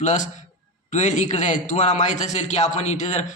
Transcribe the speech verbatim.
Plus twelve इकडे आहे. तुम्हाला माहीत असेल की आपण इथे जर